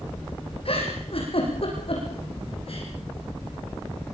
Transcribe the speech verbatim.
(no speech)